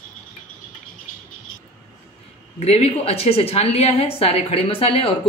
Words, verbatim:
gravy को अच्छे से छान लिया है, सारे खड़े मसाले और